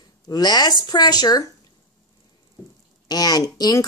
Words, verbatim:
less pressure and increase